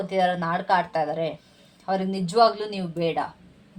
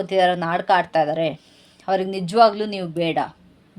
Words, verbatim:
ನಾಟಕ ಆಡ್ತಾ ಇದ್ದಾರೆ, ಅವ್ರಿಗೆ ನಿಜವಾಗ್ಲೂ ನೀವು ಬೇಡ.